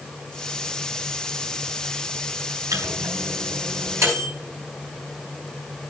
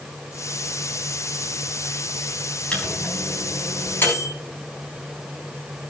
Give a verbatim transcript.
(no speech)